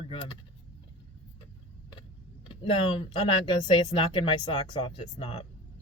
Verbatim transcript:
gun. No, I'm not going to say it's knocking my socks off. It's not.